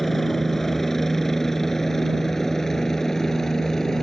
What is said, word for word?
(no speech)